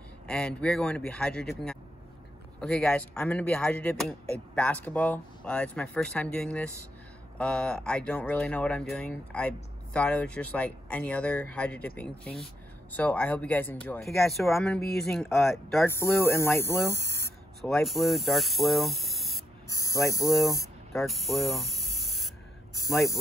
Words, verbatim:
and we're going to be hydro dipping. Okay guys, I'm going to be hydro dipping a basketball. Uh, it's my first time doing this. Uh, I don't really know what I'm doing. I thought it was just like any other hydro dipping thing. So I hope you guys enjoy. Okay guys, so I'm going to be using uh, dark blue and light blue. So light blue, dark blue, light blue, dark blue, light blue.